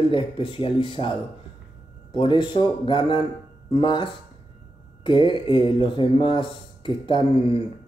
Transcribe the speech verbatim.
especializado. Por eso ganan más que eh, los demás que están